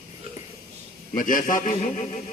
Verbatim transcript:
मैं जैसा भी हूं